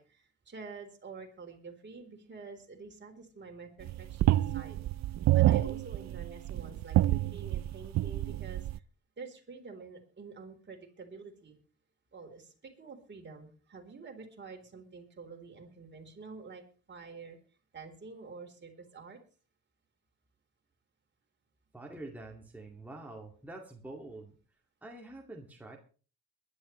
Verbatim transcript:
chess or calligraphy because they satisfy my perfectionist side. But I also enjoy messy ones like cooking and painting because there's freedom in, in unpredictability. Well, speaking of freedom, have you ever tried something totally unconventional like fire dancing or circus arts? Fire dancing, wow, that's bold. I haven't tried.